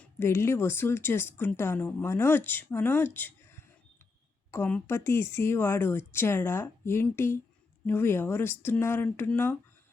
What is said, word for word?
వెళ్ళి వసూలు చేసుకుంటాను. మనోజ్ మనోజ్ కొంప తీసి వాడు వచ్చాడా ఏంటి? నువ్వు ఎవరు వస్తున్నారంటున్నావు?